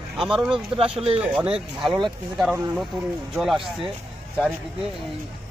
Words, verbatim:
আমার অনুভূতিটা আসলে অনেক ভালো লাগতেছে, কারণ নতুন জল আসছে চারিদিকে। এই